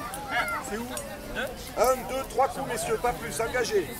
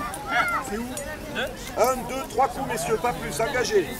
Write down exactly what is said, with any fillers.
C'est où? Un, deux, trois coups, messieurs, pas plus, engagez.